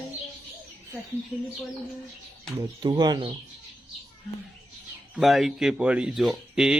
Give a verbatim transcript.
બધું હા ને બાઈકે પડી જો એ